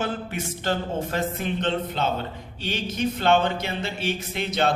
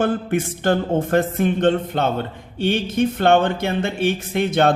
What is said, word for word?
pistol of a single flower, एक ही flower के अंदर एक से ज्यादा